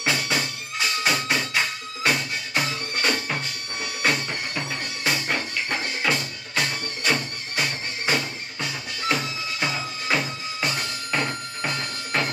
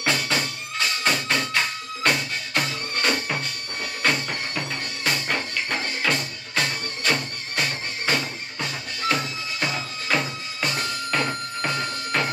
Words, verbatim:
(no speech)